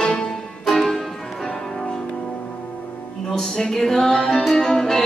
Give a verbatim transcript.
No sé qué daño